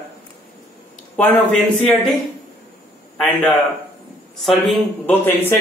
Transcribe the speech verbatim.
one of N C E R T and uh, serving both N C E R T